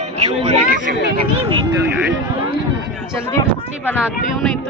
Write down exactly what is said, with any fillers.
जल्दी ढोकली बनाती हूँ नहीं तो